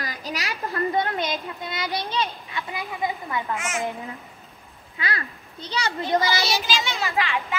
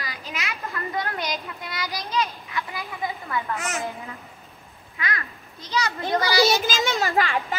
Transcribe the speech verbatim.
इनायत, तो हम दोनों मेरे खाते में आ जाएंगे, अपना खाता तुम्हारे पापा को दे देना। हाँ ठीक है, आप वीडियो बनाने में मजा आता है।